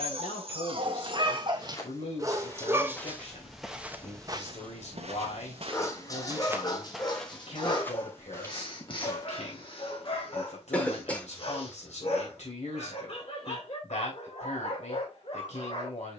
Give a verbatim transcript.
I have now told you, sir, removes the third objection, and is the reason why, every time, he cannot go to Paris until king, in fulfillment of his promises made two years ago, that, apparently, the king wanted